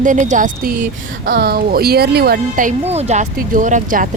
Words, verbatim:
ಇಂದನೇ ಜಾಸ್ತಿ yearly one time ಜಾಸ್ತಿ ಜೋರಾಗಿ ಜಾತ್ರೆ